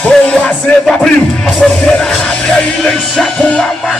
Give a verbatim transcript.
Boa, você, Fabrício. A fronteira abre aí, deixa com a